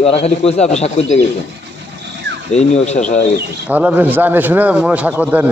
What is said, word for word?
ওরা খালি কইছে আপনি স্বাক্ষর দিয়ে গেছেন, এই নিয়োগ শেষ হয়ে গেছে। তাহলে আপনি জানে শুনে মনে স্বাক্ষর দেন।